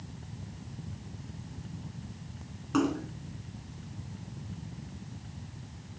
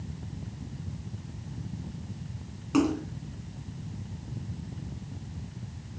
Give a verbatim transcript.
(no speech)